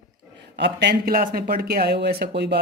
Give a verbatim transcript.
आप tenth class में पढ़ के आए हो, ऐसा कोई बात